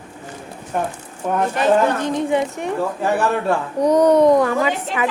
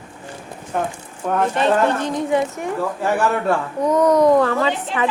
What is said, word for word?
এটা কি জিনিস আছে? ও আমার